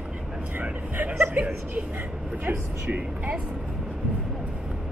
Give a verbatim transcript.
That's right. S C H, which is she.